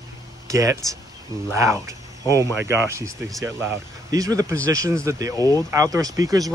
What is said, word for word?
get loud. Oh my gosh, these things get loud. These were the positions that the old outdoor speakers were